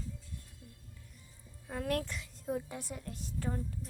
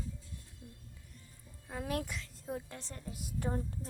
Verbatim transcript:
आम्ही छोटासा रेस्टॉरंट